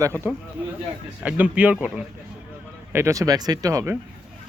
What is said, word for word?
দেখো তো একদম পিওর কটন। এটা হচ্ছে ব্যাক সাইডটা হবে।